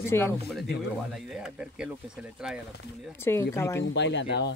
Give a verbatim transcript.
Sí, sí, claro, como les digo, yo, la idea es ver qué es lo que se le trae a la comunidad. Sí, yo pensé que un baile andaba